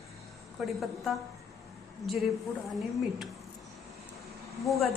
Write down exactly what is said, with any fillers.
कढीपत्ता, जिरेपूड आणि मीठ. मूग